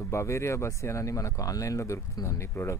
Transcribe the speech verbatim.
Beauveria bus అని మనకు ఆన్లైన్లో దొరుకుతుందండి ప్రోడక్ట్.